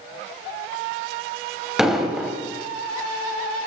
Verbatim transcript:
(no speech)